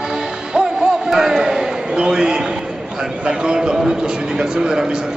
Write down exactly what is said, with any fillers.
Noi, d'accordo appunto su indicazione dell'amministrazione